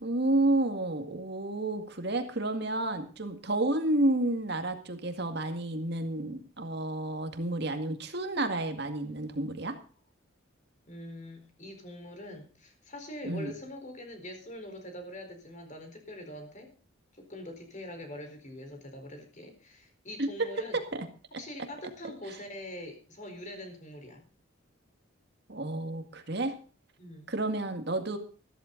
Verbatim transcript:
오, 오, 그래? 그러면 좀 더운 나라 쪽에서 많이 있는 어, 동물이 아니면 추운 나라에 많이 있는 동물이야? 음, 이 동물은 사실 원래 음. 스무고개는 yes or no로 대답을 해야 되지만 나는 특별히 너한테 조금 더 디테일하게 말해주기 위해서 대답을 해줄게. 이 동물은 확실히 따뜻한 곳에서 유래된 동물이야. 오, 그래? 음, 그러면 너도